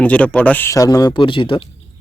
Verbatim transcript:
যেটা পটাশ সার নামে পরিচিত।